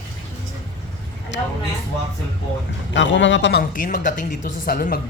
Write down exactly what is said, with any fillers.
Alam mo na. Ako mga pamangkin, magdating dito sa salon, mag